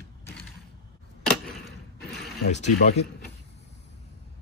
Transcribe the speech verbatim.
Nice tea bucket.